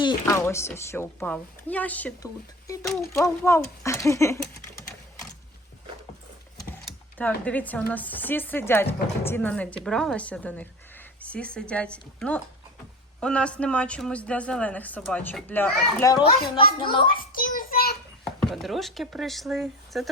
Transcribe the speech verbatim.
І, а ось ось що впав. Я ще тут. Іду, вау-вау. Так, дивіться, у нас всі сидять, поки Тіна не дібралася до них. Всі сидять. Ну, у нас нема чомусь для зелених собачок. Для, для Рокі у нас нема. Подружки прийшли. Це